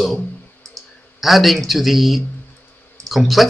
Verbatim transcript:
So, adding to the complexity